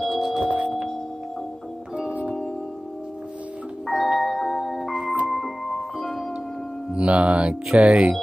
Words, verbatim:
nine K